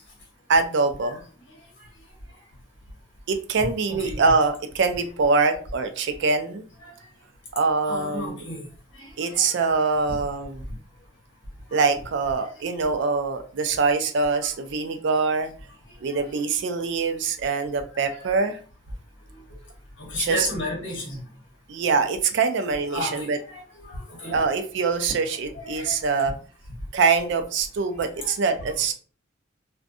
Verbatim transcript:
Adobo. It can be Okay. uh it can be pork or chicken. Ah, Um, okay. it's um like uh you know uh the soy sauce, the vinegar with the basil leaves and the pepper. Okay, so that's a Just marination. yeah, it's kind of Ah, marination, okay. but Okay. uh, if you'll search it, it's a kind of stew, but it's not. It's